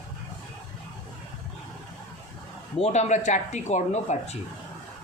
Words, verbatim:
মোট আমরা চারটি কর্ণ পাচ্ছি।